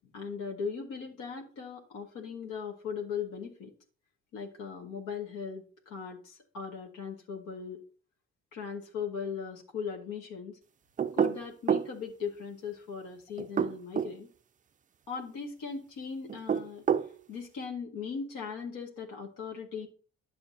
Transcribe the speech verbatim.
And uh, do you believe that uh, offering the affordable benefits like uh, mobile health cards or uh, transferable transferable uh, school admissions could that make a big differences for a seasonal migrant? Or this can change. Uh, this can mean challenges that authority